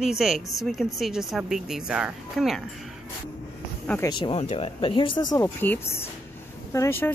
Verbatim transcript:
these eggs so we can see just how big these are. Come here. Okay, she won't do it. But here's those little peeps that I showed